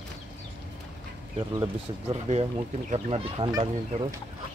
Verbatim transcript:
biar lebih seger dia, mungkin karena dikandangin terus.